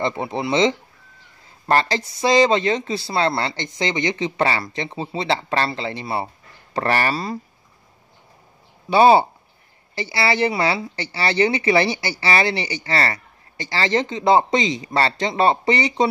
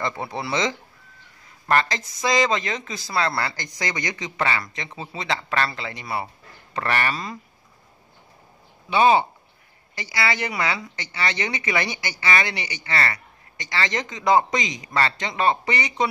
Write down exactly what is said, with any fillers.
ổn ổn mớ bạn xc bao nhiêu cứ smart màn xc bao nhiêu cứ pram chân mũi mũi đạn pram cái này đi màu pram đó xa dương màn xa dương ní cứ lấy ní xa đây này xa xa dương cứ đọ pi bạn chân đọ pi con